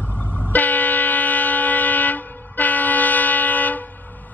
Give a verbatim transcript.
(no speech)